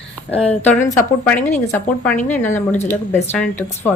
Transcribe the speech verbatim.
தொடர்ந்து சப்போர்ட் பண்ணுங்கள். நீங்கள் சப்போர்ட் பண்ணிங்கன்னா என்னால் முடிஞ்ச அளவுக்கு பெஸ்ட்டான ட்ரிக்ஸ் ஃபாலோ